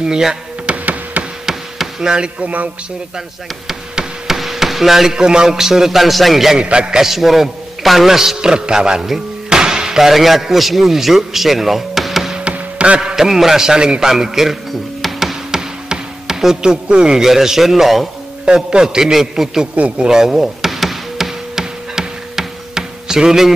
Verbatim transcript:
Minyak nalika mau kesurutan sang nalika mau kesurutan Sanghyang Bagaswara panas perbawane bareng aku wis ngunjuk sena adem rasaning pamikirku putuku Ngresena apa dene putuku Kurawa jroning